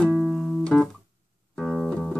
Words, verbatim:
(no speech)